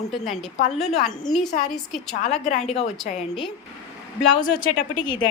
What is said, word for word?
ఉంటుందండి. పళ్ళులు అన్ని శారీస్కి చాలా గ్రాండ్గా వచ్చాయండి. బ్లౌజ్ వచ్చేటప్పటికి ఇదే